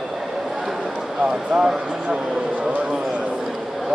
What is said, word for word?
А так,